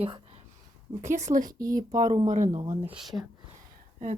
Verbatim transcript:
кислих і пару маринованих ще.